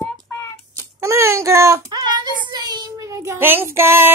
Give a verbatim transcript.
Come on, girl. Uh, this is even a gun. Thanks, guys.